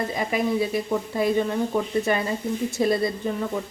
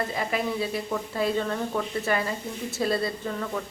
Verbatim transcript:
একাই নিজেকে করতে হয়, এই জন্য আমি করতে চাই না, কিন্তু ছেলেদের জন্য করতে